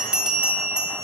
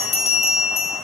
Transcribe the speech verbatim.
(no speech)